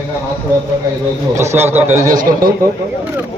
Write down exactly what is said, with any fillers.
రాష్ట్ర వ్యాప్తంగా ఈరోజు స్వాగతం తెలియజేసుకుంటూ